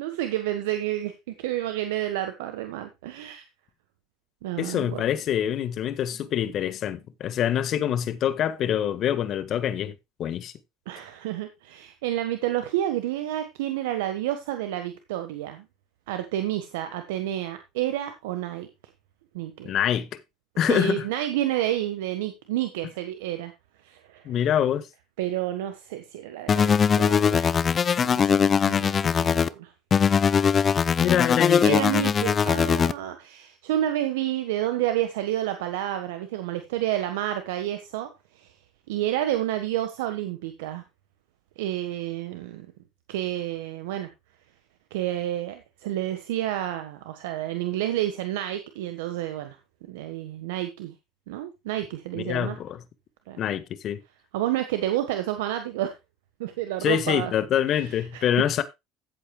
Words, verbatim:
No sé qué pensé que, que me imaginé del arpa, re mal. Eso No, me bueno. parece un instrumento súper interesante. O sea, no sé cómo se toca, pero veo cuando lo tocan y es buenísimo. En la mitología griega, ¿quién era la diosa de la victoria? Artemisa, Atenea, Hera o Nike. Nike. Nike. Sí, Nike viene de ahí, de Nike, Nike era. Mirá vos. Pero no sé si era la de... Era, era Nike. Yo una vez vi de dónde había salido la palabra, viste, como la historia de la marca y eso, y era de una diosa olímpica, eh, que, bueno, que se le decía, o sea, en inglés le dicen Nike, y entonces, bueno, de ahí Nike, ¿no? Nike se le dice. Mirá vos. Nike, sí. ¿A vos no es que te gusta, que sos fanático de la sí, ropa? Sí, totalmente, pero no sabía